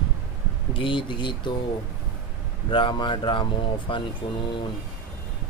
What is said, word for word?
गीत गीतों, drama ड्रामों, fun फनून।